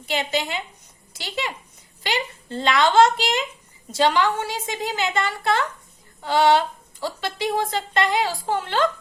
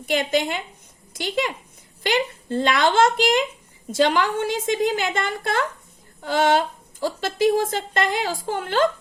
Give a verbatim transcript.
कहते हैं, ठीक है। फिर लावा के जमा होने से भी मैदान का उत्पत्ति हो सकता है, उसको हम लोग